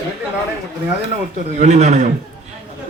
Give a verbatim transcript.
வெள்ளி நாணயம்.